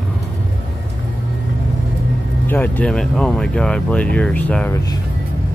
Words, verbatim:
God damn it. Oh my god, Blade, you're a savage.